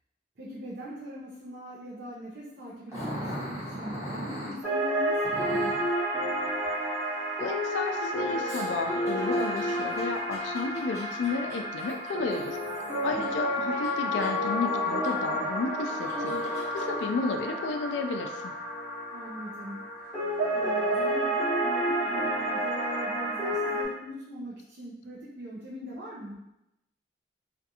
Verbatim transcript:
Peki beden taramasına ya da nefes takibine başlamak için Bu egzersizleri sabah, öğle arası veya akşam gibi rutinlere eklemek kolay olur. Ayrıca hafif bir gerginlik ya da dargınlık hissettiğinde kısa bir mola verip uygulayabilirsin. anladım. Eee, o zaman bu durumlarda bu egzersizleri unutmamak için pratik bir yöntemin de var mı?